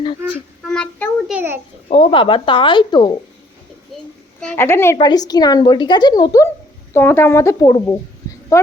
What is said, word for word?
আমারটা উঠে গেছে। ও বাবা, তাই তো। একটা নেল পালিশ কিনে আনবো, ঠিক আছে, নতুন, তোমাতে আমাতে পরবো।